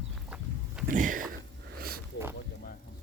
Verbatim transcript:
นี่